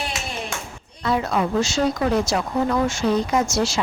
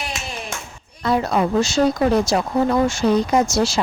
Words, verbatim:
আর অবশ্যই করে যখন ও সেই কাজে